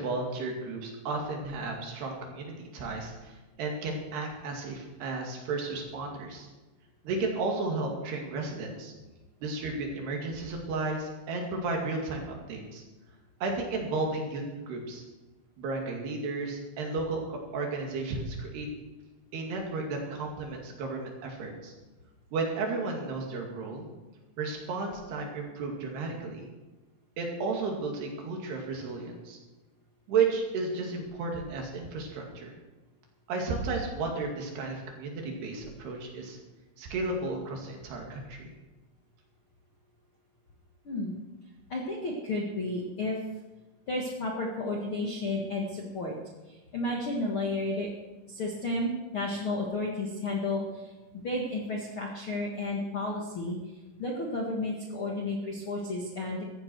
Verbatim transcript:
Volunteer groups often have strong community ties and can act as, a, as first responders. They can also help train residents, distribute emergency supplies, and provide real time updates. I think involving youth groups, barangay leaders, and local o- organizations create a network that complements government efforts. When everyone knows their role, response time improves dramatically. It also builds a culture of resilience, which is just important as infrastructure. I sometimes wonder if this kind of community based approach is scalable across the entire country. I think it could be if there's proper coordination and support. Imagine a layered system. National authorities handle big infrastructure and policy, local governments coordinate resources, and